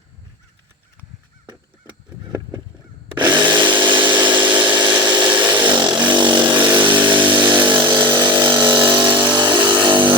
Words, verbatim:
(no speech)